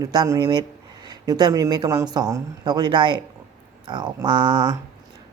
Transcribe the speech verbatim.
นิวตันมิลลิเมตรนิวตันมิลลิเมตรกำลังสองเราก็จะได้ออกมา